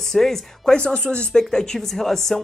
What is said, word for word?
vocês, quais são as suas expectativas em relação